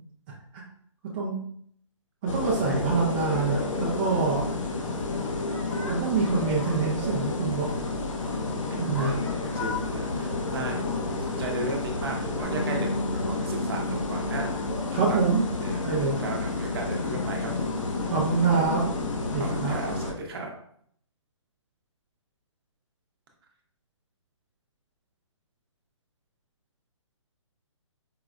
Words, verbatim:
ก็ต้องมันต้องอาศัยพลังงานแล้วก็มันต้องมีคนเมนเทนเนนซ์ของคุณบอกใช่ใจเรื่องติดมากก่อนจะใกล้เด็กของศึกษาก่อนนะครับผมในโอกาสในการเดินเรื่องใหม่ครับขอบคุณครับขอบคุณครับสวัสดีครับ